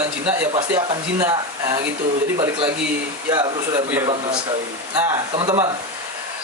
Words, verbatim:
zina ya pasti akan zina, nah gitu. Jadi balik lagi ya bro, sudah benar banget sekali. Nah teman-teman,